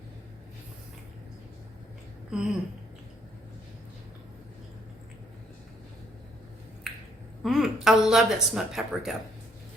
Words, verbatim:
음. Mm, I love that smoked paprika.